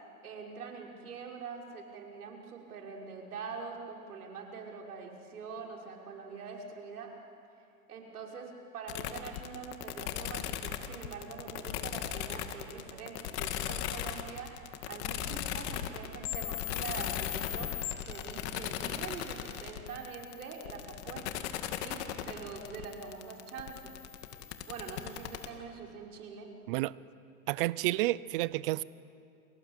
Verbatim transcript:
entran en quiebra, se terminan súper endeudados, con problemas de drogadicción, o sea, con la vida destruida. Entonces, para mí ganar dinero no sería una manera, sin embargo, nosotros para que es diferente. En Colombia hay muchísimas empresas demasiadas que viven y se sustentan de las apuestas, de, los, de las famosas chances. Bueno, no sé si este tema eso es en Chile. Bueno, acá en Chile, fíjate que han